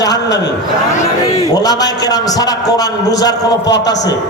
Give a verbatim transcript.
জাহান্নামী। ওলামায়ে কেরাম ছাড়া কোরআন বুঝার কোনো পথ আছে?